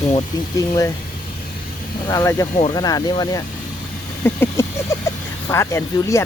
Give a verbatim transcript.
โหดจริงๆเลยอะไรจะโหดขนาดนี้วะเนี่ย ฟาสต์แอนด์ฟิวเรียส